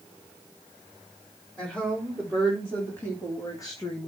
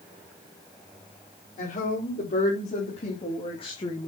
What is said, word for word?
At home, the burdens of the people were extremely